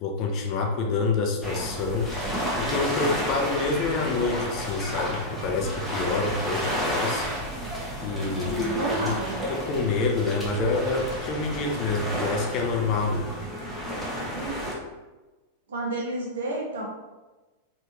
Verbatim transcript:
vou continuar cuidando da situação. Fiquei preocupado mesmo na noite, assim, sabe? Parece que piora um pouco. E eu com medo, né? Mas eu, eu tinha me dito mesmo, parece que é normal. Quando eles deitam,